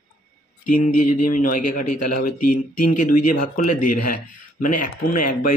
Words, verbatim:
তিন দিয়ে যদি আমি নয়কে কাটি তাহলে হবে তিন, তিনকে দুই দিয়ে ভাগ করলে দেড়। হ্যাঁ, মানে এক পূর্ণ এক বাই